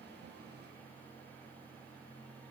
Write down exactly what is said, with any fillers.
(no speech)